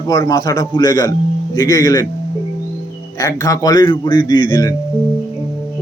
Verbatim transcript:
পর মাথাটা ফুলে গেল, জেগে গেলেন, এক ঘা কলের উপরে দিয়ে দিলেন।